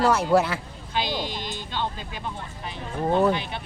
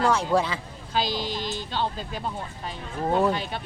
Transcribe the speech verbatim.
น้อยพวกนะใครก็เอาเต็มเต็มมาหอดไปใครก็